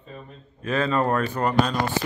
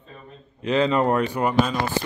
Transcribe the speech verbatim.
Filming. Yeah, no worries. All right, man. I'll